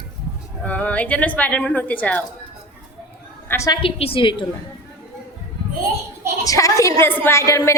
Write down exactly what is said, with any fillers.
এই জন্য স্পাইডারম্যান হতে চাও। আর সাকিব কিছু হইতো না, সাকিব স্পাইডারম্যান